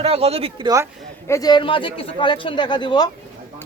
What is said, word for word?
টাকা গজ বিক্রি হয়। এই যে এর মাঝে কিছু কালেকশন দেখা দিব,